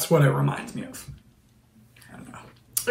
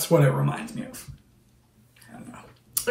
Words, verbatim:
what it reminds me of. I don't know.